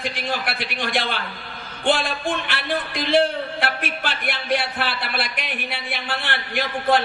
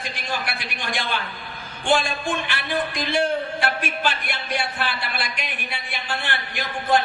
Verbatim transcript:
Setingoh ka setingoh Jawa. Walaupun anu tule tapi pat yang biasa tak melakeh hinan yang mangan nyo pukul